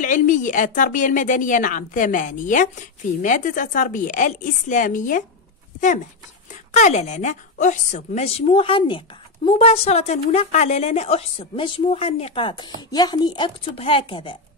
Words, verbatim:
العلمية التربية المدنية نعم ثمانية، في مادة التربية الإسلامية ثمانية. قال لنا احسب مجموع النقاط. مباشرة هنا قال لنا احسب مجموع النقاط، يعني اكتب هكذا